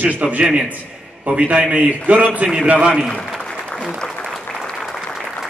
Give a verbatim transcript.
Krzysztof Ziemiec. Powitajmy ich gorącymi brawami.